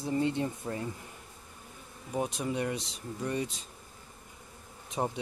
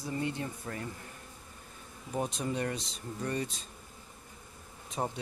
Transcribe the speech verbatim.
The medium frame. Bottom there's brute, top